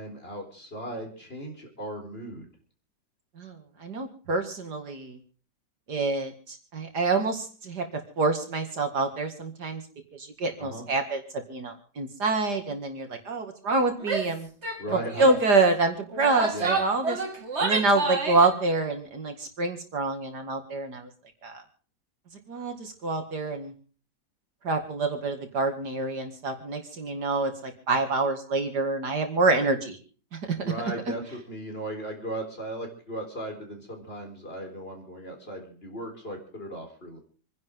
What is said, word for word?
and outside change our mood? Oh, I know personally it I, I almost have to force myself out there sometimes because you get in those Uh-huh. habits of, you know, inside and then you're like, oh, what's wrong with me? I'm don't Right. feel good. I'm depressed. Watch I have Yeah. out all for this. the And then I'll like go Clementine. out there and, and like spring sprung and I'm out there and I was like, uh, I was like, well, I'll just go out there and prep a little bit of the garden area and stuff. And next thing you know, it's like five hours later and I have more energy. Right, that's with me, you know, I I go outside I like to go outside, but then sometimes I know I'm going outside to do work, so I put it off for a little.